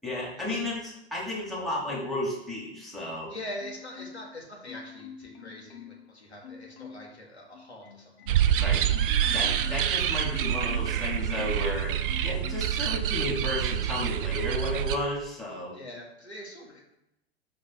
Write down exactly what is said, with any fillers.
Yeah, I mean, it's I think it's a lot like roast beef, so Yeah, it's not it's not there's nothing actually too crazy when once you have it. It's not like a a heart or something. Right. That that just might be one of those things though where, yeah, just serve it to me first and tell me later what it was, so Yeah, 'cause it's sort of